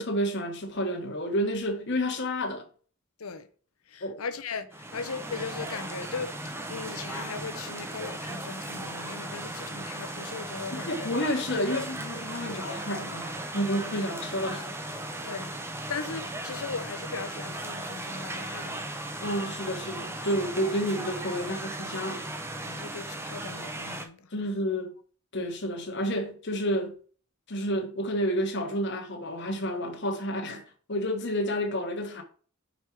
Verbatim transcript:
特别喜欢吃泡椒牛肉，我觉得那是因为它是辣的。对，哦，而且而且我就是感觉就嗯以前还会吃那个盘酸菜嘛，因为自从那个不是我就我也是，因为它会长得快，我就不想吃了。对，但是其实我还是比较喜欢吃盘酸菜。嗯，是的，是的，就我跟你的口味那是很像。就是对，是的，是的，而且就是就是我可能有一个小众的爱好吧，我还喜欢玩泡菜，我就自己在家里搞了一个塔，